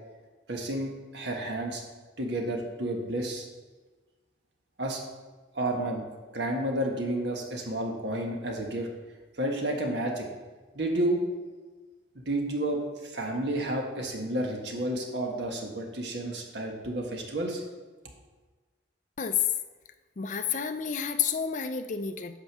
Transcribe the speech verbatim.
pressing her hands together to bless us, or my grandmother giving us a small coin as a gift felt like a magic. Did you did your family have a similar rituals or the superstitions tied to the festivals? Yes, my family had so many tiny traditions